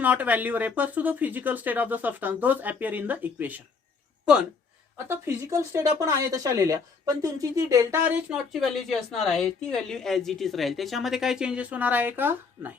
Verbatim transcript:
Not value refers to the physical state of the substance those अपीअर in the equation. पण आता physical state आपण आहे तशा लिहिल्या, पण त्यांची जी डेल्टा आर एच नॉटची व्हॅल्यू जी असणार आहे ती व्हॅल्यू ॲज इट इज राहील. त्याच्यामध्ये काय चेंजेस होणार आहे का? नाही.